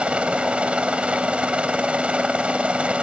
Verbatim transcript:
(no speech)